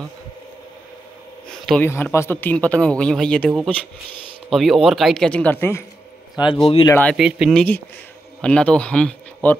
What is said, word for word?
तो अभी हमारे पास तो तीन पतंग हो गई हैं भाई, ये देखो कुछ। अभी और काइट कैचिंग करते हैं, शायद वो भी लड़ाए पेज पिन्नी की, वरना तो हम और